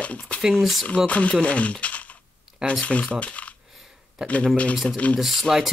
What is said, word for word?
things will come to an end, as things thought. That didn't make any sense in the slightest.